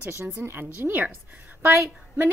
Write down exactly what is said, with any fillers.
mathematicians and engineers. By